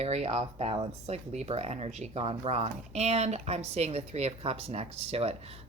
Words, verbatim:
very off balance. It's like Libra energy gone wrong. And I'm seeing the Three of Cups next to it.